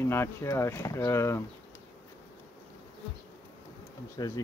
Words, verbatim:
în aceeași, cum să zic,